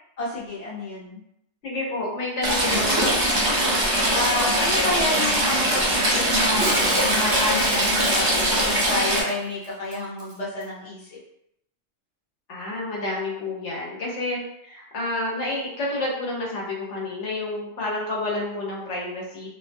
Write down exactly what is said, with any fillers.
O sige, ano yun? Sige po, may tanong po. Ah, ano kaya yung ang pagiging tayo ay may kakayahang magbasa ng isip? Ah, madami po 'yan. Kasi, ah, nai katulad po ng nasabi ko kanina, yung parang kawalan po ng privacy.